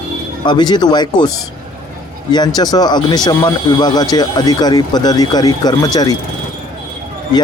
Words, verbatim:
अभिजित वायकोस यांच्यासह अग्निशमन विभागाचे अधिकारी, पदाधिकारी, कर्मचारी